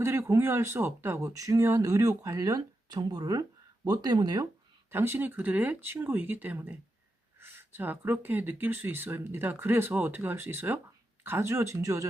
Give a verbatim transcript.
그들이 공유할 수 없다고 중요한 의료 관련 정보를 뭐 때문에요? 당신이 그들의 친구이기 때문에. 자, 그렇게 느낄 수 있습니다. 그래서 어떻게 할 수 있어요? 가주어 진주어죠.